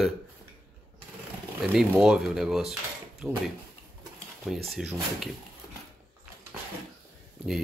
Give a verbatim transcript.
É meio móvel o negócio. Vamos ver. Conhecer junto aqui.